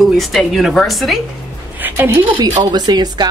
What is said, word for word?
Louis State University, and he will be overseeing scholars